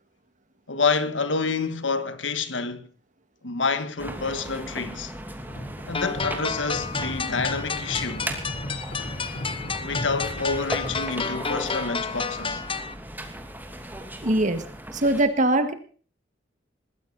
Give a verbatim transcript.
while allowing for occasional mindful personal treats. And that addresses the dynamic issue without overreaching into personal lunchboxes. Yes. So the target